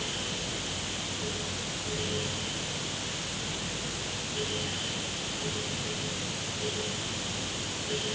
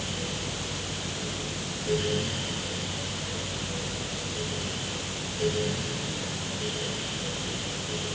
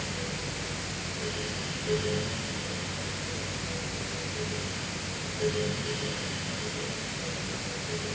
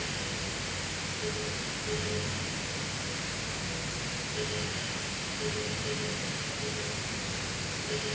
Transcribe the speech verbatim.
(no speech)